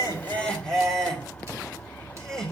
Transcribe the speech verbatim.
(no speech)